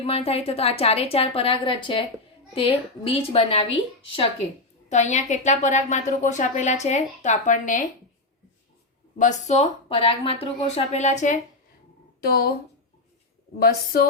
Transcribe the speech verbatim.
નિર્માણ થાય તો આ ચારે ચાર પરાગરજ છે તે બીજ બનાવી શકે। તો અહીંયા કેટલા પરાગ માતૃકોષ આપેલા છે? તો આપણને બસો પરાગ માતૃકોષ આપેલા છે। તો બસો